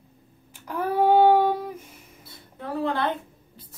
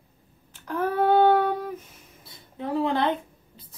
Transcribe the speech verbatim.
Um, the only one I